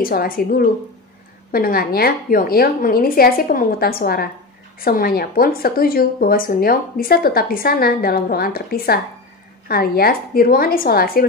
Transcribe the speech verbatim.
isolasi dulu. Mendengarnya, Yong-il menginisiasi pemungutan suara. Semuanya pun setuju bahwa Sun-young bisa tetap di sana dalam ruangan terpisah, alias di ruangan isolasi